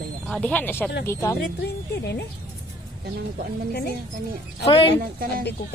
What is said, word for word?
Oh, dia nak shot pergi kan? three twenty deh ni. Kanang kuan manusia kani.